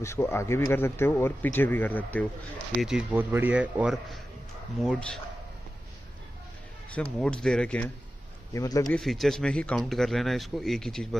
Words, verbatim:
इसको आगे भी कर सकते हो और पीछे भी कर सकते हो, ये चीज़ बहुत बढ़िया है। और मोड्स से मोड्स दे रखे हैं, ये मतलब ये फीचर्स में ही काउंट कर लेना इसको, एक ही चीज़ बस